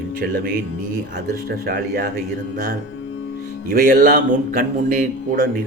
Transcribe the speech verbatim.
என் செல்லமே, நீ அதிர்ஷ்டசாலியாக இருந்தால் இவையெல்லாம் உன் கண் முன்னே கூட